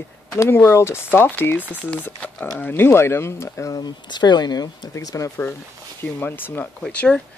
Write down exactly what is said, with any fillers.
Living World Softies. This is a new item. Um, it's fairly new. I think it's been out for a few months. I'm not quite sure.